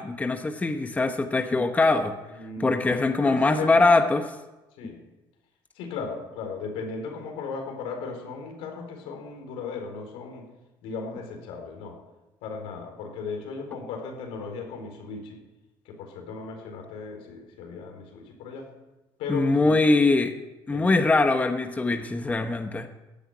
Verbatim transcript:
que no sé si quizás eso está equivocado, porque son como más baratos. Sí. Sí, claro, claro, dependiendo cómo lo vas a comparar, pero son carros que son duraderos, no son, digamos, desechables, no, para nada, porque de hecho ellos comparten tecnología con Mitsubishi, que por cierto no mencionaste si, si había Mitsubishi por allá, pero Mitsubishi, Muy, muy raro ver Mitsubishi realmente.